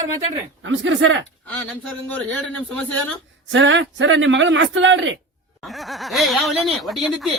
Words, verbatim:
ಮಾತಾಡ್ರಿ. ನಮಸ್ಕಾರ ಸರ. ಹಾ ನಮಸ್ಕಾರ ಗಂಗೋರ್, ಹೇಳ್ರಿ ನಿಮ್ ಸಮಸ್ಯೆ ಏನು? ಸರ ಸರ ನಿಮ್ ಮಗಳು ಮಸ್ತ್ ಅದಾಳ್ರಿ. ಏ ಯಾವಲೇನಿ ಒಟ್ಟಿಗೆ ನಿಂತಿ